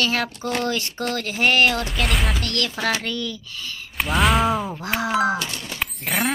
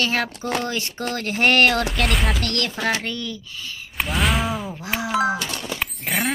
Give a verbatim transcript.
हैं आपको इसको जो है और क्या दिखाते हैं, ये फरारी। वाह वाह।